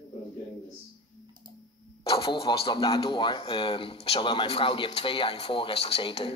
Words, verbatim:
Het gevolg was dat daardoor, uh, zowel mijn vrouw, die heeft twee jaar in voorarrest gezeten,